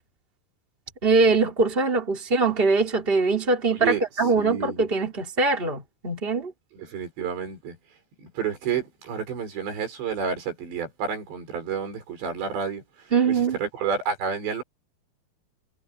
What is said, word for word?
Eh, los cursos de locución, que de hecho te he dicho a ti para que Oye, hagas uno porque sí, tienes que hacerlo, ¿entiendes? definitivamente. Pero es que ahora que mencionas eso de la versatilidad para encontrar de dónde escuchar la radio, me hiciste Ujú. recordar, acá vendían